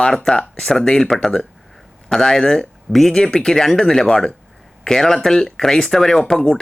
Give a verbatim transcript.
വാർത്ത ശ്രദ്ധയിൽപ്പെട്ടത്. അതായത് ബി ജെ പിക്ക് രണ്ട് നിലപാട്. കേരളത്തിൽ ക്രൈസ്തവരെ ഒപ്പം കൂട്ടാൻ